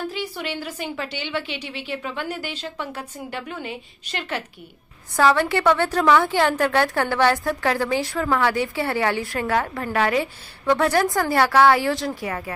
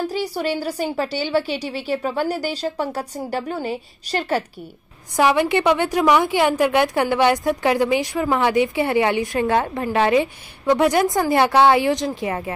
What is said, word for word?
मंत्री सुरेंद्र सिंह पटेल व केटीवी के प्रबंध निदेशक पंकज सिंह डब्लू ने शिरकत की। सावन के पवित्र माह के अंतर्गत खंडवा स्थित कर्दमेश्वर महादेव के हरियाली श्रृंगार, भंडारे व भजन संध्या का आयोजन किया गया।